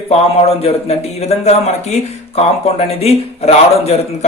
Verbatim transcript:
Form అవడం జరుగుతుంది. అంటే ఈ విధంగా మనకి కాంపౌండ్ అనేది రావడం జరుగుతుంది.